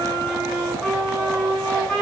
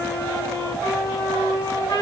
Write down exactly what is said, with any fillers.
(no speech)